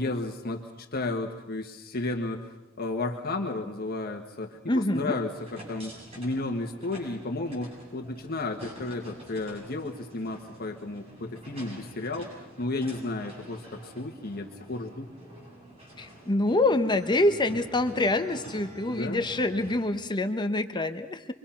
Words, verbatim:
Я читаю вот такую вселенную э, Warhammer называется, и просто Мгм. нравится, как там миллионные истории, и, по-моему, вот начинают это, этот, э, делаться, сниматься, поэтому какой-то фильм или сериал, ну, я не знаю, это просто как слухи, и я до сих пор жду. Ну, надеюсь, они станут реальностью, и ты Да? увидишь э, любимую вселенную на экране.